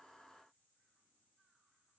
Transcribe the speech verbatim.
(no speech)